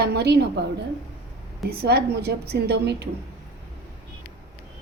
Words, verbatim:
મરીનો powder અને સ્વાદ મુજબ સિંધો મીઠું.